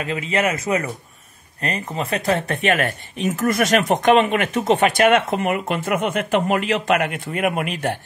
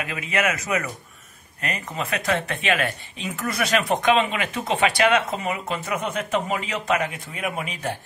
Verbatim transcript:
que brillara el suelo, ¿eh? Como efectos especiales. Incluso se enfocaban con estuco fachadas como con trozos de estos molíos para que estuvieran bonitas.